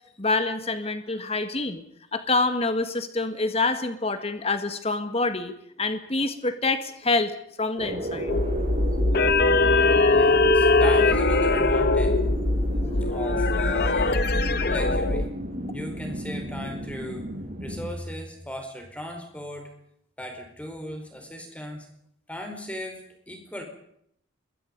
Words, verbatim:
balance, and mental hygiene. A calm nervous system is as important as a strong body, and peace protects health from the inside. Yeah, so time is another advantage of uh, luxury. You can save time through resources, faster transport, better tools, assistance. Time saved equal